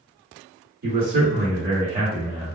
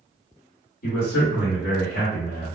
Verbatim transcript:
He was certainly a very happy man.